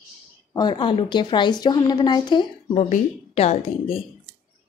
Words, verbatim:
और आलू के फ्राइज़ जो हमने बनाए थे वो भी डाल देंगे।